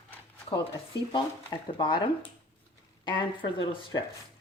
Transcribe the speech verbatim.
called a sepal at the bottom and for little strips.